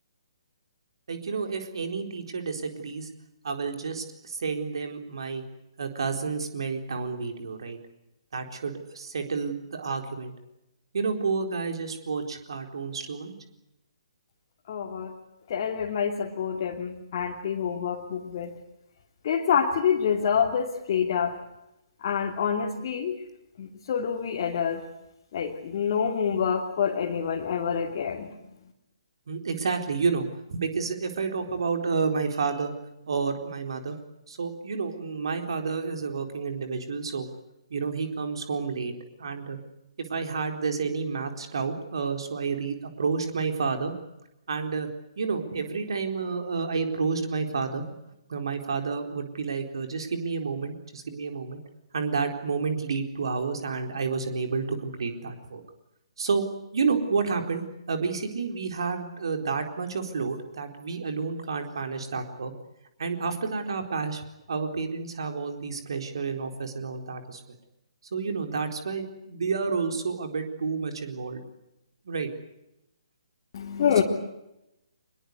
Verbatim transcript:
Like, you know, if any teacher disagrees, I will just send them my uh, cousin's meltdown video, right? That should settle the argument. You know, poor guy just watch cartoons too much. Uh, tell him I support him anti homework movement. Kids actually deserve this freedom, and honestly, so do we adults. Like, no homework for anyone ever again. Mm, exactly, you know, because if I talk about uh, my father or my mother, so you know, my father is a working individual, so you know, he comes home late, and uh, if I had this any maths doubt, uh, so I re- approached my father, and uh, you know, every time uh, uh, I approached my father, uh, my father would be like, uh, "Just give me a moment, just give me a moment," and that moment lead to hours, and I was unable to complete that work. So, you know what happened? Uh, basically, we had uh, that much of load that we alone can't manage that work. And after that, our pas- our parents have all these pressure in office and all that as well. So, you know, that's why they are also a bit too much involved, right? So, Hmm.